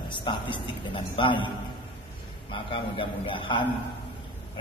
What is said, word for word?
statistik dengan baik, maka mudah-mudahan